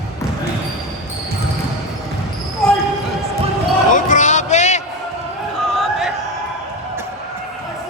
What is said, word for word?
Oh, grabe! Grabe!